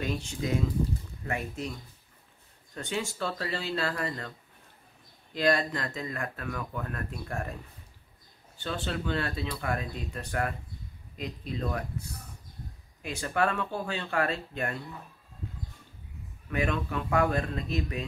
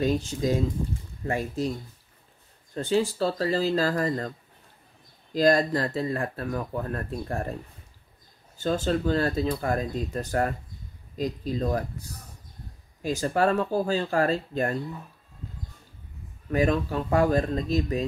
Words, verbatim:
range din lighting. So since total yung hinahanap, i-add natin lahat na makukuha nating current. So solve muna natin yung current dito sa eight kilowatts. Okay, so para makuha yung current dyan, mayroon kang power na given